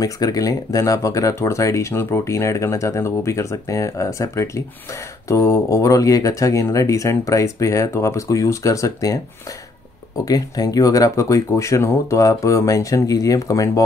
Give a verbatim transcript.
Mix करके लें। Then आप अगर थोड़ा सा एडिशनल प्रोटीन ऐड करना चाहते हैं तो वो भी कर सकते हैं सेपरेटली। तो ओवरऑल ये एक अच्छा गेनर है, डिसेंट प्राइस पे है, तो आप इसको यूज़ कर सकते हैं। Okay, thank you. अगर आपका कोई क्वेश्चन हो तो आप मेंशन कीजिए कमेंट बॉक्स